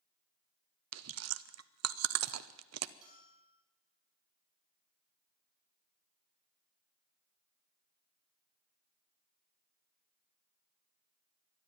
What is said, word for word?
(no speech)